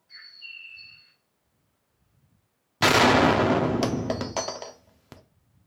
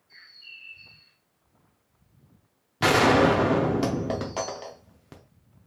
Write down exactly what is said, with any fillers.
(no speech)